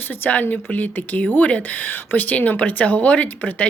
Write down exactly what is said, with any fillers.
соціальної політики, і уряд постійно про це говорять, про те,